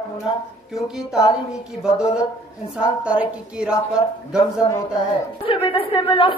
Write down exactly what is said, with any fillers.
होना, क्योंकि तालीम ही की बदौलत इंसान तरक्की की राह पर गमजन होता है।